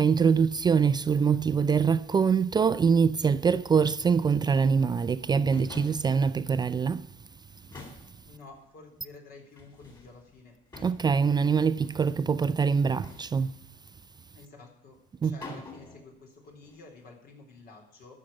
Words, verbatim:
Introduzione sul motivo del racconto, inizia il percorso, incontra l'animale, che abbiamo deciso se è una pecorella. No, direi più un coniglio alla fine. Ok, un animale piccolo che può portare in braccio. Esatto, cioè alla fine segue questo coniglio, arriva al primo villaggio